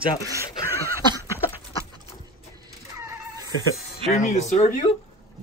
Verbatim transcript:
Should we mean to serve you?